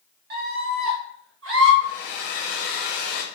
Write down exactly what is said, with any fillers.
(no speech)